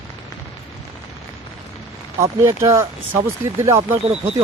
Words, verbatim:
আপনি একটা সাবস্ক্রাইব দিলে আপনার কোনো ক্ষতি